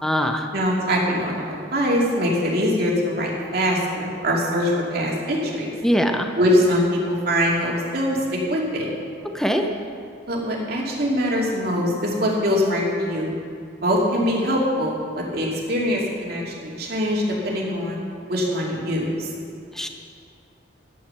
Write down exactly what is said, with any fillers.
Ah, Now, typing on a device makes it easier to write faster or search for past entries, yeah. which some people find helps them stick with it. Okay. But what actually matters most is what feels right for you. Both can be helpful, but the experience can actually change depending on which one you use.